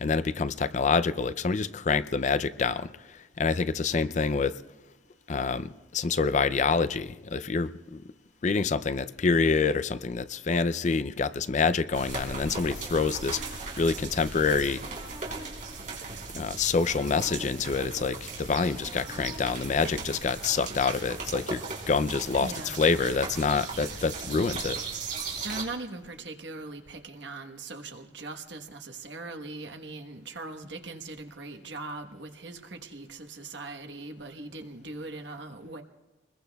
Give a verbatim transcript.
and then it becomes technological. Like somebody just cranked the magic down. And I think it's the same thing with um, some sort of ideology. If you're reading something that's period or something that's fantasy, and you've got this magic going on, and then somebody throws this really contemporary uh, social message into it, it's like the volume just got cranked down, the magic just got sucked out of it. It's like your gum just lost its flavor. That's not, that, that ruins it. And I'm not even particularly picking on social justice necessarily. I mean, Charles Dickens did a great job with his critiques of society, but he didn't do it in a way